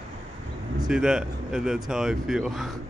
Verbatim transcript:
See that? And that's how I feel.